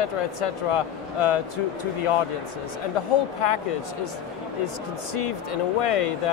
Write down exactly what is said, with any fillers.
cetera, et cetera, uh, to, to the audiences. And the whole package is, is conceived in a way that